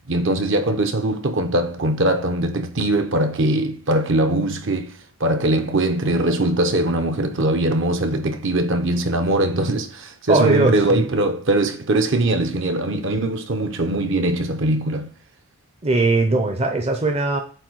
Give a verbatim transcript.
Y entonces ya cuando es adulto conta- contrata a un detective para que, para que la busque, para que la encuentre. Resulta ser una mujer todavía hermosa, el detective también se enamora, entonces se hace Oh, un enredo Dios. ahí, pero, pero es, pero es genial, es genial. A mí, a mí me gustó mucho, muy bien hecha esa película. Eh, no, esa, esa suena.